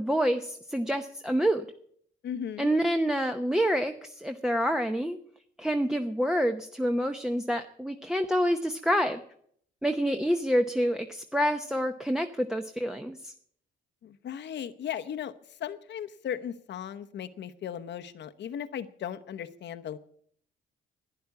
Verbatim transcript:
voice suggests a mood. Mm-hmm. And then uh, lyrics, if there are any, can give words to emotions that we can't always describe, making it easier to express or connect with those feelings. Right. Yeah. You know, sometimes certain songs make me feel emotional, even if I don't understand the